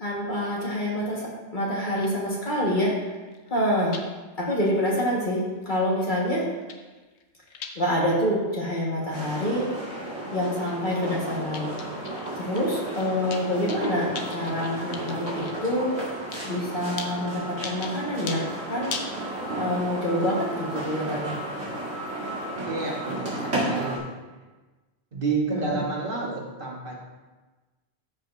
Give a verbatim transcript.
tanpa cahaya mata sa matahari sama sekali ya. Hah, aku jadi penasaran sih, kalau misalnya nggak ada tuh cahaya matahari yang sampai ke dasar laut. Terus eh, bagaimana cara makhluk itu bisa mendapatkan makanan ya? Kan eh, jauh banget gitu kelihatannya. Iya. Di kedalaman laut tampak